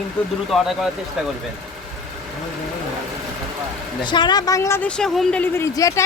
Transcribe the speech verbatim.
কিন্তু দ্রুত অর্ডার করার চেষ্টা করবেন। সারা বাংলাদেশে হোম ডেলিভারি যেটা